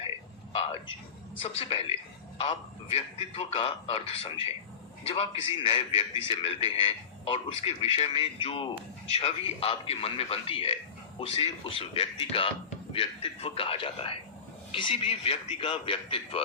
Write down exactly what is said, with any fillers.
है। आज सबसे पहले आप व्यक्तित्व का अर्थ समझें। जब आप किसी नए व्यक्ति से मिलते हैं और उसके विषय में जो छवि आपके मन में बनती है, उसे उस व्यक्ति का व्यक्तित्व कहा जाता है। किसी भी व्यक्ति का व्यक्तित्व